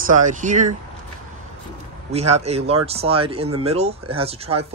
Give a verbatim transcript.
Side here, we have a large slide in the middle. It has a trifold